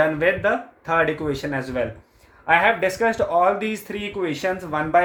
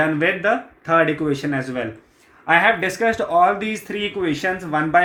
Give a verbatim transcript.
done with the third equation as well. I have discussed all these three equations one by